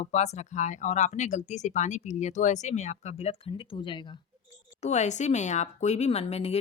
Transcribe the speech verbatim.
उपवास रखा है और आपने गलती से पानी पी लिया तो ऐसे में आपका व्रत खंडित हो जाएगा। तो ऐसे में आप कोई भी मन में निगेटिव